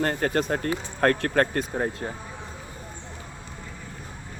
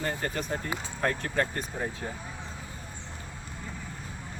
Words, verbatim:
नाही, त्याच्यासाठी हाईटची प्रॅक्टिस करायची आहे.